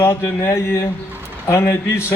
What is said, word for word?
До неї, а найбільше